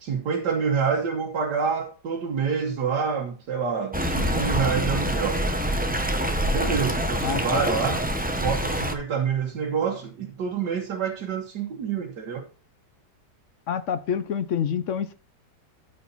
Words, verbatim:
cinquenta mil reais eu vou pagar todo mês lá, sei lá, cinco mil reais de aluguel. Você vai lá, bota cinquenta mil nesse negócio e todo mês você vai tirando cinco mil, entendeu? Ah, tá. Pelo que eu entendi, então isso